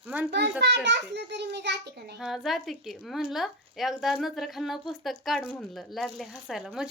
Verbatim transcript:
असलं तरी मी जाते का नाही? हा जाते की. म्हणलं एकदा नजर खालनं पुस्तक काढ म्हणलं, लागले हसायला.